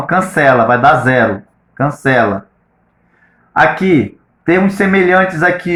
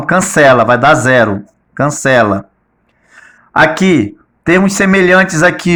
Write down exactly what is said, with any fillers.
cancela, vai dar zero. Cancela. Aqui, termos semelhantes aqui,